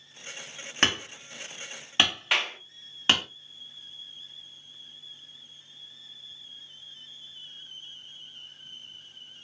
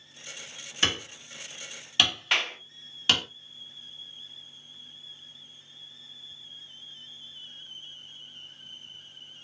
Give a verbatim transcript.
(no speech)